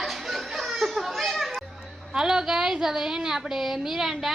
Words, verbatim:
hello guys, હવે એને આપણે મીરાંડા